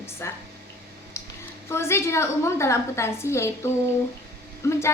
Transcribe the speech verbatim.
Fungsi jurnal umum dalam akuntansi yaitu mencari